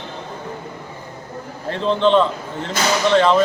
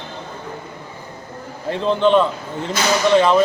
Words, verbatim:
ఐదు వందల ఎనిమిది వందల యాభై